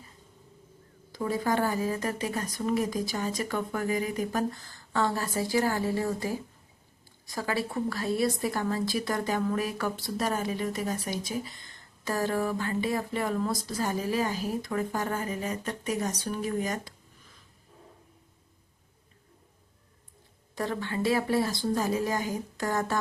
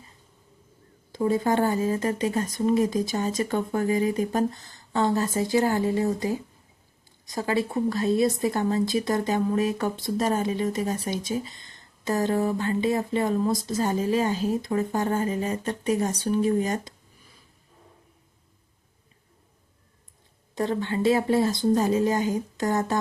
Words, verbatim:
थोडेफार राहिलेले तर ते घासून घेते. चहाचे कप वगैरे ते पण घासायचे राहिलेले होते. सकाळी खूप घाई असते कामांची, तर त्यामुळे कपसुद्धा राहिलेले होते घासायचे. तर भांडे आपले ऑलमोस्ट झालेले आहे. थोडेफार राहिलेले आहेत तर ते घासून घेऊयात. तर भांडे आपले घासून झालेले आहेत. तर आता